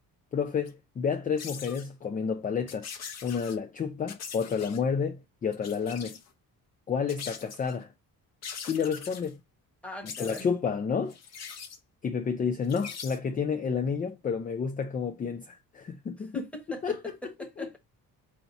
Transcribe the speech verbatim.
Profe, ve a tres mujeres comiendo paletas. Una la chupa, otra la muerde y otra la lame. ¿Cuál está casada? Y le responde, ah, la que la chupa, ¿no? Y Pepito dice, no, la que tiene el anillo, pero me gusta cómo piensa.